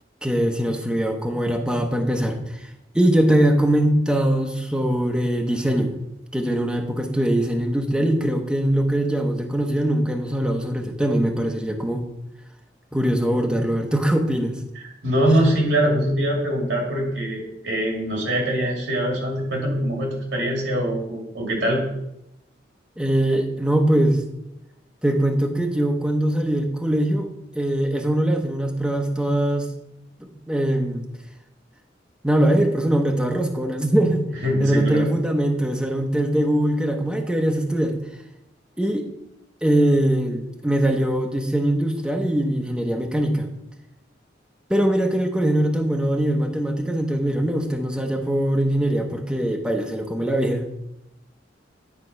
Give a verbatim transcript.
que si nos fluía cómo era para empezar. Y yo te había comentado sobre diseño, que yo en una época estudié diseño industrial y creo que en lo que llevamos de conocido nunca hemos hablado sobre ese tema y me parecería como curioso abordarlo. A ver, ¿tú qué opinas? No, no, sí, claro, eso te iba a preguntar porque eh, no sabía que habías estudiado eso antes. Cuéntame cómo fue tu experiencia o, o, o qué tal. Eh, no, pues te cuento que yo cuando salí del colegio, eh, eso a uno le hacen unas pruebas todas, eh, no, lo voy a decir por su nombre, todas rosconas. Eso Sí, no tenía pero fundamento, eso era un test de Google que era como, ay, ¿qué deberías estudiar? Y eh, me salió diseño industrial y ingeniería mecánica. Pero mira que en el colegio no era tan bueno a nivel matemáticas, entonces me dijeron, no, usted no se haya por ingeniería porque vaya, se lo come la vida.